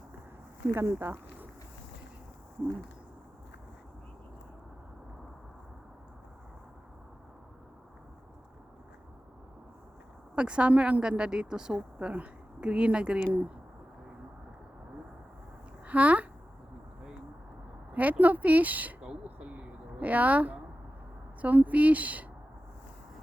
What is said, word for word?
Ang ganda. Hmm. Pag summer ang ganda dito, super green na green. Ha? Het no fish? Yeah. Some fish.